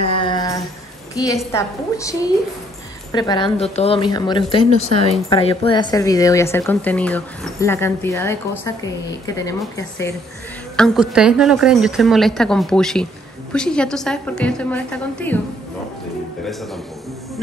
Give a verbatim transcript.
Aquí está Puchi preparando todo, mis amores. Ustedes no saben, para yo poder hacer video y hacer contenido, la cantidad de cosas que, que tenemos que hacer. Aunque ustedes no lo creen, yo estoy molesta con Puchi. Puchi, ¿ya tú sabes por qué yo estoy molesta contigo? No, te interesa tampoco.